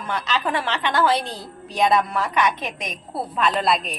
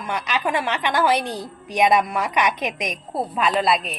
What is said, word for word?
এখনো মাখানো হয়নি। পেয়ারা মাখা খেতে খুব ভালো লাগে।